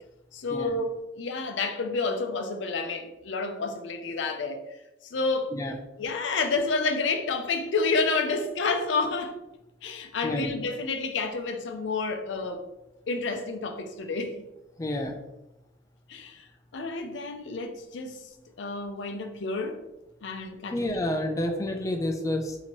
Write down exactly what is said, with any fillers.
Yeah, So yeah, that could be also possible. I mean, a lot of possibilities are there. So yeah, yeah, this was a great topic to you know discuss on, and yeah, we'll definitely catch up with some more uh, interesting topics today. yeah. All right, then let's just uh, wind up here and catch up. Yeah, definitely this was